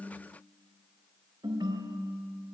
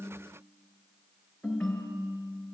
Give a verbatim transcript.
(no speech)